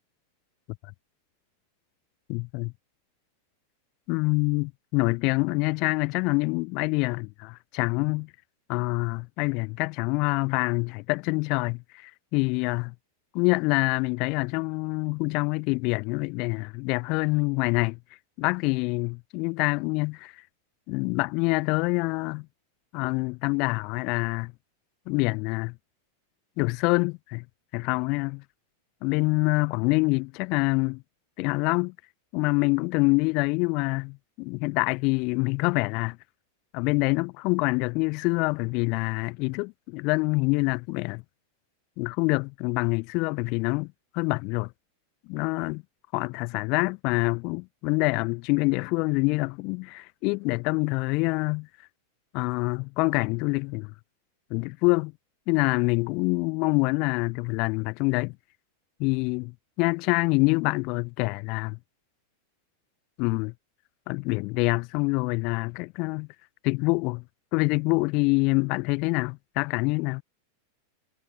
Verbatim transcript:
Ừm, nổi tiếng ở Nha Trang là chắc là những bãi biển à, trắng, à, bãi biển cát trắng à, vàng trải tận chân trời. Thì à, công nhận là mình thấy ở trong khu trong ấy thì biển nó lại đẹp, đẹp hơn ngoài này. Bắc thì chúng ta cũng nghe, bạn nghe tới à, à, Tam Đảo hay là biển à, Đồ Sơn, Hải, Hải Phòng hay là ở bên à, Quảng Ninh thì chắc là Vịnh Hạ Long, nhưng mà mình cũng từng đi đấy, nhưng mà hiện tại thì mình có vẻ là ở bên đấy nó cũng không còn được như xưa, bởi vì là ý thức dân hình như là có vẻ không được bằng ngày xưa, bởi vì nó hơi bẩn rồi. Nó họ thả xả rác, và cũng vấn đề ở chính quyền địa phương dường như là cũng ít để tâm tới ờ, ờ, quang cảnh du lịch ở địa phương, nên là mình cũng mong muốn là được một lần vào trong đấy. Thì Nha Trang thì như bạn vừa kể là ừm, ở biển đẹp, xong rồi là các ờ, dịch vụ. Về dịch vụ thì bạn thấy thế nào, giá cả như thế nào?